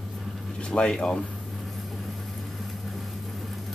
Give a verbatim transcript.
just lay it on.